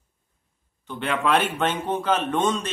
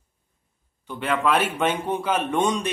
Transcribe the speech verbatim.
तो व्यापारिक बैंकों का लोन